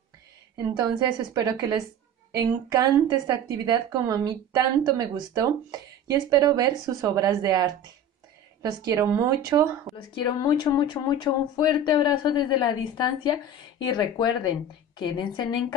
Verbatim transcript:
Entonces espero que les encante esta actividad como a mí tanto me gustó y espero ver sus obras de arte. Los quiero mucho, los quiero mucho, mucho, mucho. Un fuerte abrazo desde la distancia y recuerden, quédense en casa.